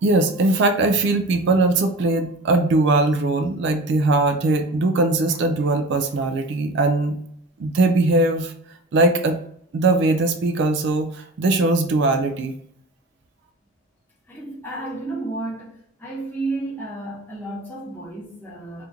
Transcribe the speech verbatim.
Yes, in fact, I feel people also play a dual role. Like they have, they do consist a dual personality, and they behave like uh the way they speak. Also, they shows duality. I, I you know what? I feel uh, lots of boys. Uh,